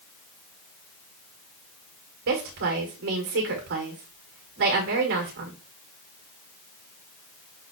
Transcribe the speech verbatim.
Best plays means secret plays. They are very nice ones.